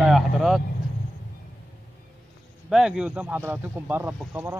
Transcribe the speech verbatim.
يا حضرات باجي قدام حضراتكم بره بالكاميرا